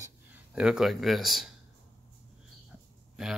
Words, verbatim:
They look like this.